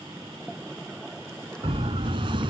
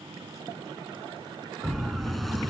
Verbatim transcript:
(no speech)